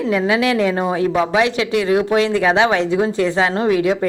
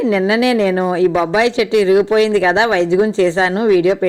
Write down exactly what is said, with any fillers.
నిన్ననే నేను ఈ బొబ్బాయి చెట్టు ఇరిగిపోయింది కదా, వైద్యం చేశాను, వీడియో